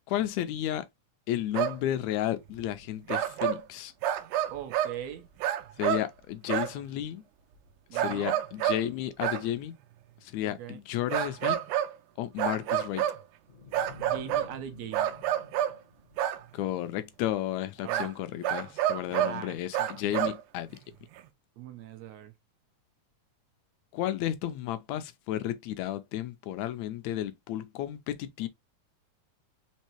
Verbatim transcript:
¿Cuál sería el nombre real del agente Phoenix? Ok. Sería Jason Lee, sería Jamie Adeyemi, sería okay. Jordan Smith o Marcus Wright. Jamie Adeyemi. Correcto, es la opción correcta. El verdadero nombre es Jamie Adeyemi. ¿Cómo me vas a ver? ¿Cuál de estos mapas fue retirado temporalmente del pool competitivo